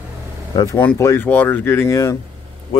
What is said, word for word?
That's one place water's getting in.